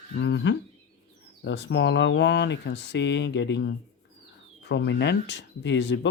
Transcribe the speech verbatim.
Mm-hmm. The smaller one you can see getting prominent, visible.